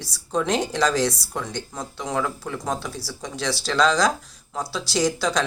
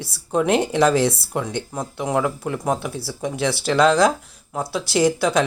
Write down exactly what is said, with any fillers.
పిసుక్కొని ఇలా వేసుకోండి. మొత్తం కూడా పులుపు మొత్తం పిసుక్కొని జస్ట్ ఇలాగా మొత్తం చేతితో కలిపి